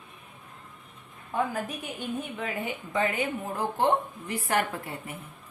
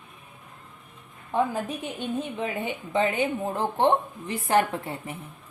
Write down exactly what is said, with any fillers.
और नदी के इन्हीं बड़े बड़े मोड़ों को विसर्प कहते हैं।